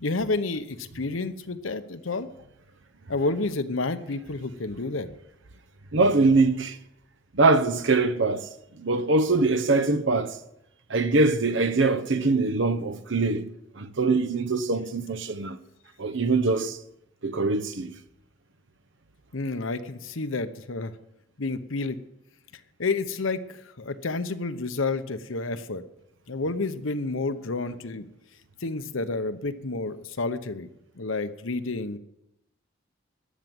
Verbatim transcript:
You have any experience with that at all? I've always admired people who can do that. Not a leak. That's the scary part. But also the exciting part. I guess the idea of taking a lump of clay and turning it into something functional or even just decorative. Hmm, I can see that uh, being appealing. It's like a tangible result of your effort. I've always been more drawn to things that are a bit more solitary, like reading.